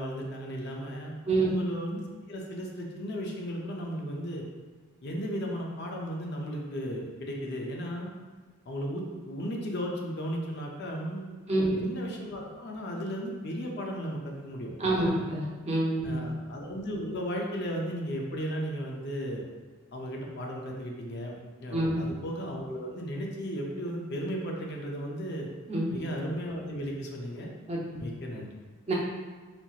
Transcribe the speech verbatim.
வளர்த்துட்டாங்கன்னு இல்லாம, ம். அவங்கள வந்து செய்ற சில சில சின்ன விஷயங்களுக்குள்ள நம்மளுக்கு வந்து எந்த விதமான பாடம் வந்து நம்மளுக்கு கிடைக்குது. ஏன்னா, அவங்கள உ உன்னிச்சு கவனிச்சு கவனிச்சோம்னாக்கா, ஒரு ம். சின்ன விஷயமா இருக்கும். ஆனா, அதுலருந்து பெரிய பாடங்கள் நம்ம கத்துக்க முடியும். இல்லையா? ஆமாங்க. அ ம். அத வந்து உங்க வாழ்க்கையில வந்து நீங்க எப்படியெல்லாம் நீங்க வந்து அவங்க கிட்ட பாடம் கத்துக்கிட்டீங்க? அ ம். அதுபோக அவங்கள வந்து நினைச்சு எப்படி வந்து பெருமைப்பட்டுருக்கன்றத வந்து ம். மிக அருமையா வந்து விளக்கி சொன்னீங்க. ஓகே. மிக்க நன்றி. நன்றி.